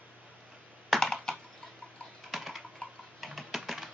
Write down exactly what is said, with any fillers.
(no speech)